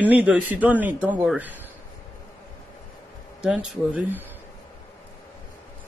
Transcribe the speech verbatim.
need, or if you don't need, don't worry. Don't worry.